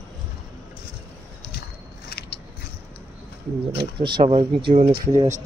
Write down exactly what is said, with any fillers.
যারা একটু স্বাভাবিক জীবনে ফিরে আসতে